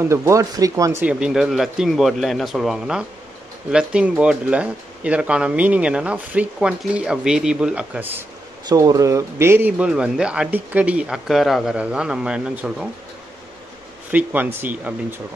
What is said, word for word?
இந்த word frequency அப்படின்றது Latin வேர்டில் என்ன சொல்லுவாங்கன்னா, லத்தீன் வேர்டில் இதற்கான மீனிங் என்னென்னா ஃப்ரீக்வெண்ட்லி அ வேரியபிள் அக்கர்ஸ். ஸோ ஒரு வேரியபிள் வந்து அடிக்கடி அக்கர் ஆகிறது தான் நம்ம என்னன்னு சொல்கிறோம், ஃப்ரீக்வன்சி அப்படின்னு சொல்கிறோம்.